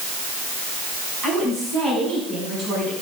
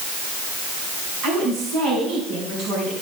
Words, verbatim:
I wouldn't say anything, retorted